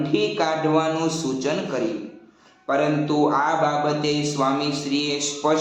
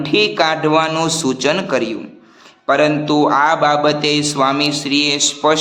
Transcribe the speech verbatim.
કંઠી કાઢવાનું સૂચન કર્યું, પરંતુ આ બાબતે સ્વામીશ્રીએ સ્પષ્ટ